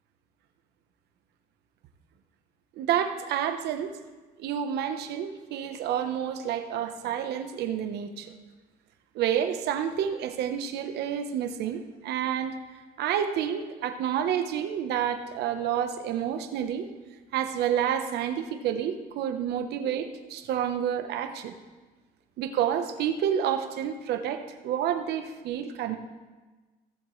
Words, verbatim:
That absence you mentioned feels almost like a silence in the nature, where something essential is missing. And I think acknowledging that uh, loss emotionally as well as scientifically could motivate stronger action because people often protect what they feel con-